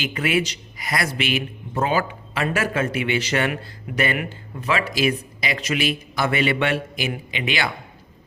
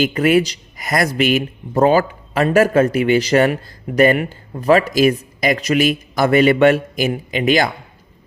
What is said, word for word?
acreage has been brought under cultivation than what is actually available in India.